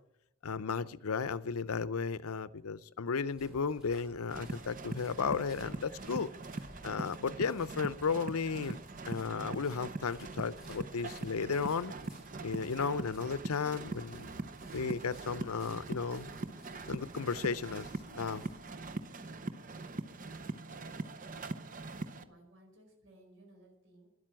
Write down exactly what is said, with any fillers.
uh, magic, right? I'm feeling that way uh, because I'm reading the book, then uh, I can talk to her about it, and that's cool. Uh, but yeah, my friend, probably uh, we'll have time to talk about this later on. Uh, you know, in another time when we got some, uh, you know, some good conversation. As, um,